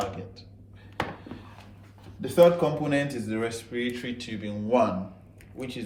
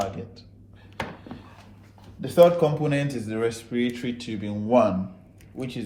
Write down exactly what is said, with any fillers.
target. The third component is the respiratory tubing one, which is